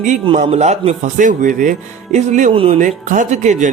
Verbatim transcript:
मामलात में फंसे हुए थे, इसलिए उन्होंने खत के जरिए